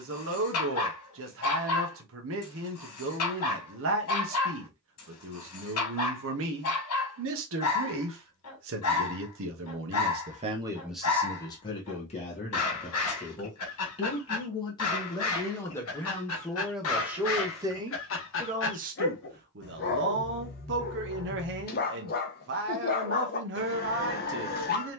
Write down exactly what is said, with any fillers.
a low door, just high enough to permit him to go in at lightning speed, but there was no room for me. Mister Brief, said the idiot the other morning as the family of Missus Smithers Petticoat gathered at the breakfast table, don't you want to be let in on the ground floor of a sure thing? Sit on the stoop with a long poker in her hand and fire enough in her eye to shoot it